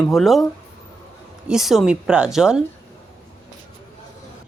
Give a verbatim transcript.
হলো ইসোমিপ্রাজল।